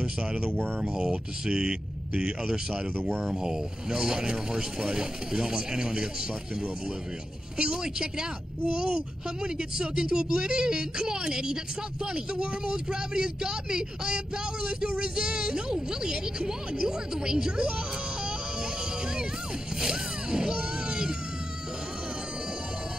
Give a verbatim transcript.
other side of the wormhole to see the other side of the wormhole. No running or horseplay. We don't want anyone to get sucked into oblivion. Hey, Lloyd, check it out. Whoa, I'm gonna get sucked into oblivion. Come on, Eddie, that's not funny. The wormhole's gravity has got me. I am powerless to resist. No, really, Eddie, come on. You heard the ranger. Whoa! Eddie, cut it out. Lloyd!